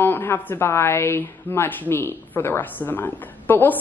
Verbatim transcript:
won't have to buy much meat for the rest of the month, but we'll see.